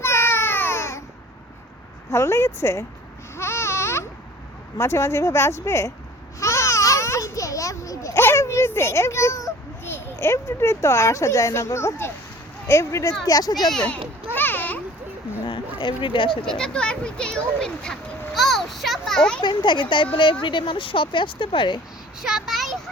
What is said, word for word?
ভালো লেগেছে? হ্যাঁ। মাঝে মাঝে এভাবে আসবে? হ্যাঁ, এভরিডে এভরিডে এভরিডে এভরিডে তো আসা যায় না বাবা। এভরিডে কি আসা যাবে? হ্যাঁ। না, এভরিডে আসা যায়। এটা তো এভরিডে ওপেন থাকে। ও, সবাই ওপেন থাকে তাই বলে এভরিডে মানুষ শপে আসতে পারে? সবাই